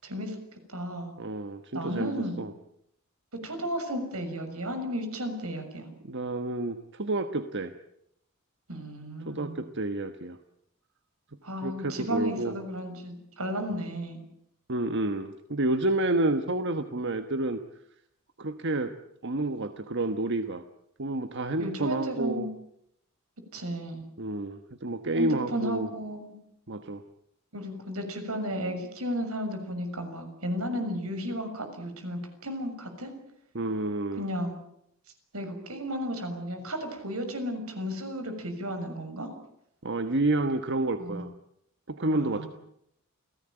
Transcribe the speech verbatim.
재밌었겠다. 어, 진짜 나는 재밌었어. 그 초등학생 때 이야기야? 아니면 유치원 때 이야기야? 나는 초등학교 때, 음, 초등학교 때 이야기야. 아, 그렇게 해서 지방에 있어서 놀고, 그런지 달랐네. 응, 응. 근데 요즘에는 서울에서 보면 애들은 그렇게 없는 것 같아. 그런 놀이가. 보면 뭐 다 요즘 핸드폰 애들은, 하고, 그치. 음, 애들 뭐 핸드폰 게임하고, 하고, 맞아. 그리고 내 주변에 애기 키우는 사람들 보니까 막 옛날에는 유희왕 카드, 요즘엔 포켓몬 카드? 음, 그냥 내가 이거 게임하는 거 잘 모르겠는데 카드 보여주면 점수를 비교하는 건가? 어, 유희양이 그런 걸 거야. 어, 포켓몬도 아, 마찬가지.